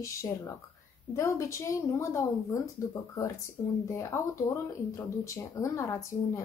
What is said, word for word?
Sherlock. De obicei, nu mă dau în vânt după cărți unde autorul introduce în narațiune